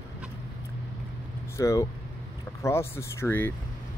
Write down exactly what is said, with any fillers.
So across the street